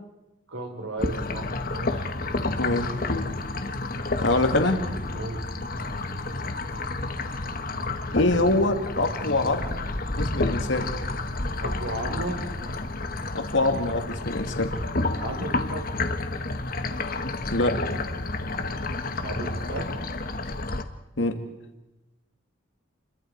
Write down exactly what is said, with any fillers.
Compro ahí. أقول لك أنا إيه هو أقوى عظم في جسم الإنسان؟ أقوى عظمة في جسم الإنسان؟ لا. مم.